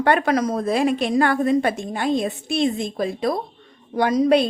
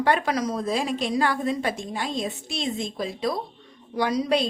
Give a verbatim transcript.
compare பண்ணும்போது எனக்கு என்ன ஆகுதுன்னு பார்த்தீங்கன்னா ST is equal to one by